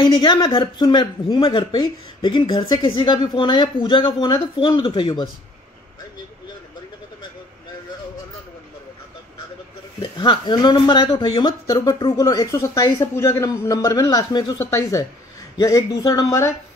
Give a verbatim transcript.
नहीं गया, मैं घर सुन मैं हूँ मैं घर पे ही, लेकिन घर से किसी का भी फोन है या पूजा का फोन है तो फोन मत उठाइयो बस। हाँ नो नंबर है तो उठाइयो मत। तेरे ऊपर ट्रू कॉलर एक सौ सत्ताईस है पूजा के नंबर में ना, लास्ट में एक सौ सत्ताईस है, या एक दूसरा नंबर है